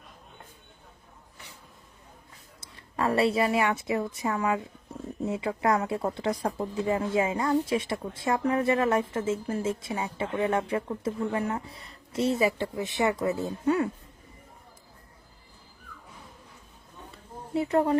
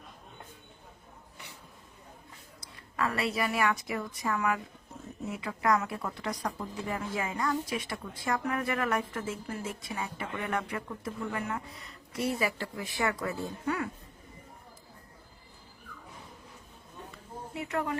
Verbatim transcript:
আল্লাহ জানে আজকে হচ্ছে আমার নেটওয়ার্কটা আমাকে কতটা সাপোর্ট দিবে আমি জানি না, আমি চেষ্টা করছি। আপনারা যারা লাইভটা দেখবেন দেখছেন, একটা করে লাভ ব্রেক করতে ভুলবেন না প্লিজ, একটা করে শেয়ার করে দিন। হুম নেটওয়ার্ক